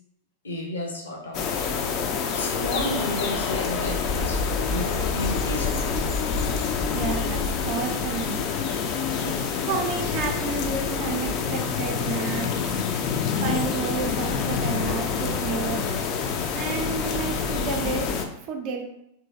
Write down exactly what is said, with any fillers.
areas sort of small conversations can improve relationship. Yes, awesome. For me, it happened with unexpected math, finally got what I love cooking. And like the best food